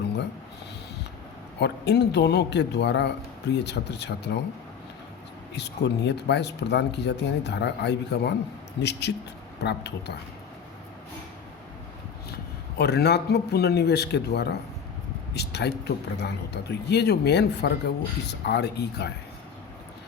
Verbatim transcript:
करूँगा। और इन दोनों के द्वारा प्रिय छात्र छात्राओं इसको नियत बायस प्रदान की जाती है, यानी धारा आई बी का मान निश्चित प्राप्त होता है। और ऋणात्मक पुनर्निवेश के द्वारा स्थायित्व प्रदान होता है। तो ये जो मेन फ़र्क है वो इस आर ई का है।